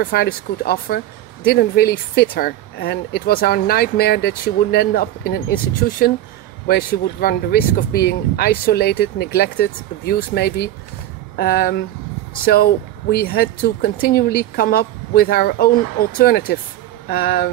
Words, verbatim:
providers could offer didn't really fit her, and it was our nightmare that she would end up in an institution where she would run the risk of being isolated, neglected, abused maybe. Um, so we had to continually come up with our own alternative. Um,